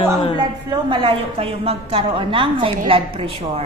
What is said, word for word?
Ang blood flow, malayo kayo magkaroon ng high blood pressure.